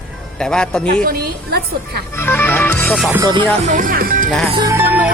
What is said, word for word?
แต่ว่าตอนนี้ตัวนี้เลิศสุดค่ะนะก็สองตัวนี้เนาะนะฮะ